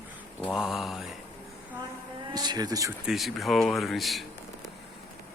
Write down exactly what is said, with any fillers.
Vay. İçeride çok değişik bir hava varmış.